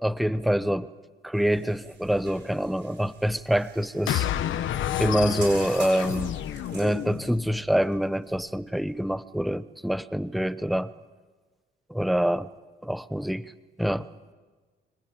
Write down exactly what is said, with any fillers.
auf jeden Fall so creative oder so, keine Ahnung, einfach Best Practice ist, immer so ähm, ne, dazu zu schreiben, wenn etwas von K I gemacht wurde, zum Beispiel ein Bild oder, oder auch Musik. Ja.